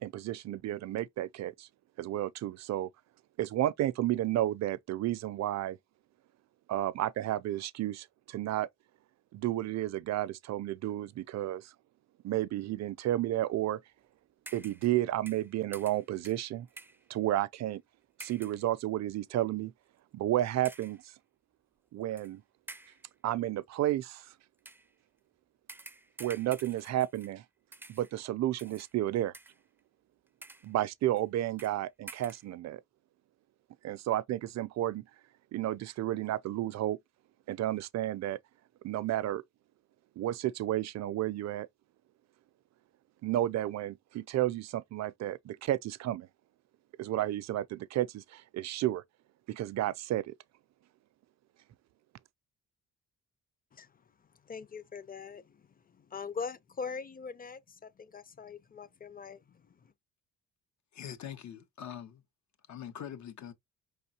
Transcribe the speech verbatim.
in position to be able to make that catch as well too. So it's one thing for me to know that the reason why um, I can have an excuse to not do what it is that God has told me to do is because maybe he didn't tell me that, or if he did, I may be in the wrong position to where I can't see the results of what it is he's telling me. But what happens when I'm in the place where nothing is happening, but the solution is still there by still obeying God and casting the net? And so I think it's important, you know, just to really not to lose hope and to understand that no matter what situation or where you're at, know that when he tells you something like that, the catch is coming. Is what I hear you say like that. The catch is, is sure because God said it. Thank you for that. Um, go ahead, Corey, you were next. I think I saw you come off your mic. Yeah, thank you. Um, I'm incredibly co-